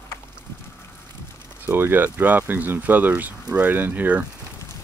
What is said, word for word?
So we got droppings and feathers right in here.